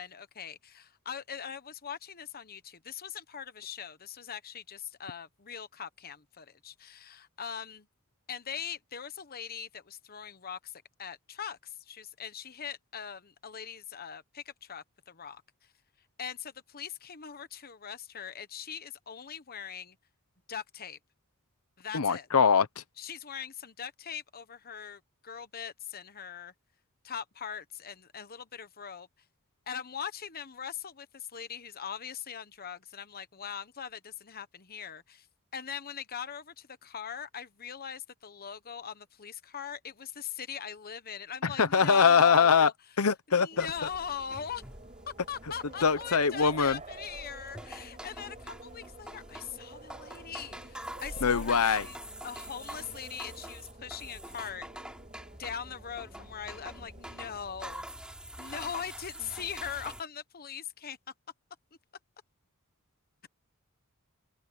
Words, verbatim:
And okay, I, I was watching this on YouTube. This wasn't part of a show. This was actually just uh, real cop cam footage. Um, and they there was a lady that was throwing rocks at, at trucks. She was, and she hit um, a lady's uh, pickup truck with a rock. And so the police came over to arrest her, and she is only wearing duct tape. That's oh my it. God. She's wearing some duct tape over her girl bits and her top parts and a little bit of rope. And I'm watching them wrestle with this lady who's obviously on drugs. And I'm like, wow, I'm glad that doesn't happen here. And then when they got her over to the car, I realized that the logo on the police car, it was the city I live in. And I'm like, no, no. The duct tape woman. And then a couple weeks later, I saw the lady. I saw no way. A homeless lady, and she was pushing a cart down the road from where I live. I'm like, no, no, I didn't see her on the police cam.